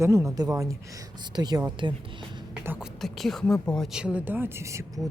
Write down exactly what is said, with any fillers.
ну, на дивані стояти. Так, от таких ми бачили, да, ці всі подушки.